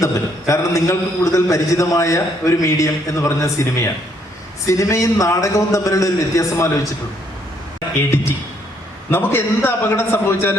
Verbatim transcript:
തമ്മിൽ. കാരണം നിങ്ങൾക്ക് കൂടുതൽ പരിചിതമായ ഒരു മീഡിയം എന്ന് പറഞ്ഞ സിനിമയാണ്. സിനിമയും നാടകവും തമ്മിലുള്ള ഒരു വ്യത്യാസം ആലോചിച്ചിട്ടുണ്ട്. എഡിറ്റിംഗ്. നമുക്ക് എന്ത് അപകടം സംഭവിച്ചാലും